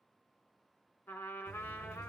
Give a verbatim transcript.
(no speech)